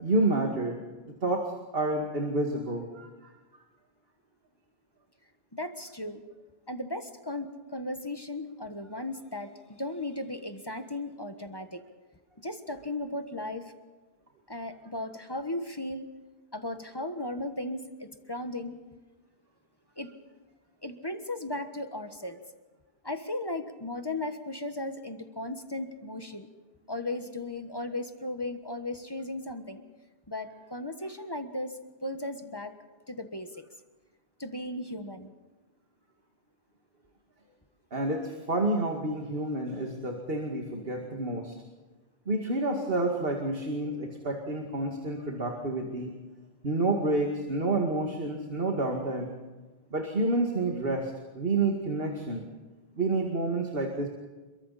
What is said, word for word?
You matter. The thoughts aren't invisible. That's true. And the best con- conversation are the ones that don't need to be exciting or dramatic. Just talking about life, uh, about how you feel, about how normal things, it's grounding. It, it brings us back to ourselves. I feel like modern life pushes us into constant motion, always doing, always proving, always chasing something. But conversation like this pulls us back to the basics, to being human. And it's funny how being human is the thing we forget the most. We treat ourselves like machines expecting constant productivity, no breaks, no emotions, no downtime. But humans need rest, we need connection, we need moments like this